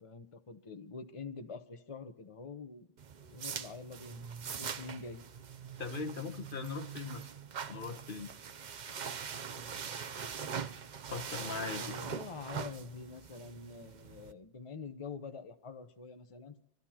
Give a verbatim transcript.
فاهم، تاخد الويك اند باخر الشهر كده اهو، ونطلع يلا بينا السنين جاي. طب إيه، انت ممكن ت- نروح فين مثلا؟ نروح فين؟ فكر معايا دي. نروح عادي مثلا، آه، بما ان الجو بدأ يحرر شوية مثلا،